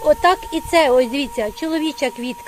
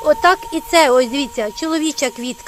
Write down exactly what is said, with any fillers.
Отак і це, ось дивіться, чоловіча квітка.